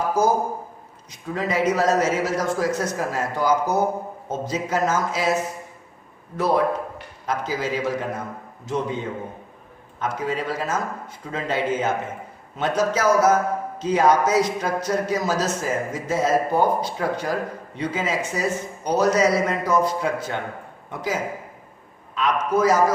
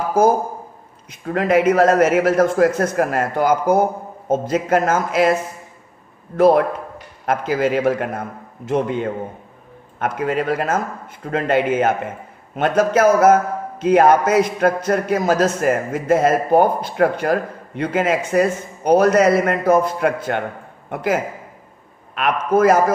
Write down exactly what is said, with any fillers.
आपको student ID वाला variable था उसको एक्सेस करना है, तो आपको ऑब्जेक्ट का नाम एस डॉट आपके वेरिएबल का नाम जो भी है वो, आपके वेरिएबल का नाम स्टूडेंट आईडी है यहाँ पे। मतलब क्या होगा कि यहाँ पे स्ट्रक्चर के मदद से with the help of structure you can access all the element of structure. Okay, आपको यहाँ पे